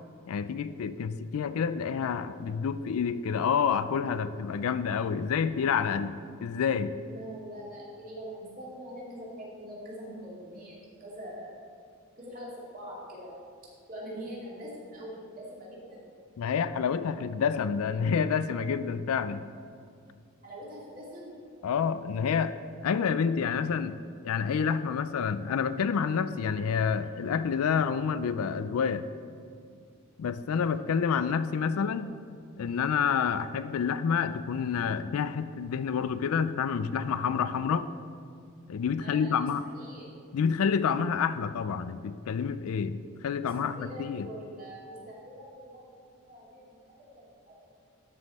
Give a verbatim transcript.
يعني تيجي ت- تمسكيها كده تلاقيها بتدوب في ايدك كده، اه اكلها، ده بتبقى جامده قوي. ازاي تقيله على قلبي ازاي؟ لا لا لا، تقيلة، بحسها فيها عليها كذا حاجة كده وكذا مكونات وكذا كذا حاجة فوق بعض كده، تبقى مليانة دسمة قوي، دسمة جدا. ما هي حلاوتها في الدسم ده، ان هي دسمه جدا فعلا. حلاوتها في الدسم. اه ان هي، ايوه يا بنتي، يعني مثلا يعني اي لحمه مثلا، انا بتكلم عن نفسي يعني، هي الاكل ده عموما بيبقى اذواق، بس انا بتكلم عن نفسي مثلا، ان انا احب اللحمه تكون فيها حته دهن برضو كده، انت فاهم، مش لحمه حمرا حمرا، دي لا بتخلي لا، طعمها، مستحيل. دي بتخلي طعمها احلى طبعا. انت بتتكلمي في ايه؟ بتخلي طعمها احلى مستحيل اكل كتير. مستحيل اكل اللحمة فيها دهن ابدا ابدا.